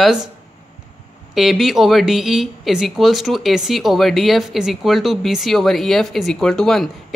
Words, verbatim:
Thus, A B over D E is equals to A C over D F is equal to B C over E F is equal to one.